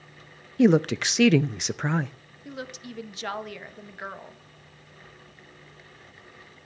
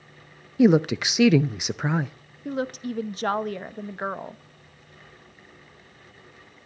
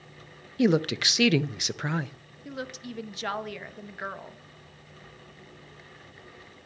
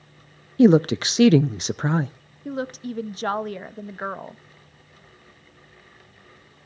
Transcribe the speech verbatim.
He looked exceedingly surprised. He looked even jollier than the girl.